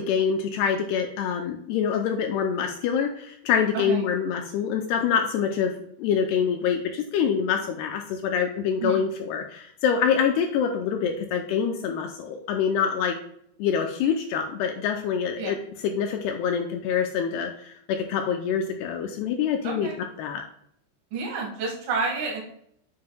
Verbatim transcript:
gain to try to get, um, you know, a little bit more muscular, trying to gain okay. more muscle and stuff. Not so much of, you know, gaining weight, but just gaining muscle mass is what I've been going mm-hmm. for. So I, I did go up a little bit because I've gained some muscle. I mean, not like, you know, a huge jump, but definitely a, yeah. a significant one in comparison to like a couple of years ago. So maybe I do okay. need to up that. Yeah, just try it.